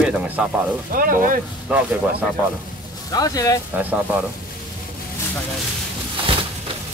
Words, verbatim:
变成沙巴了，无，那 OK 过来沙巴了。拿起来。来沙巴了。